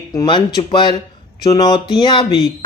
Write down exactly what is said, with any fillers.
मंच पर चुनौतियां भी